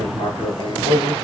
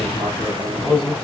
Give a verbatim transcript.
(no speech)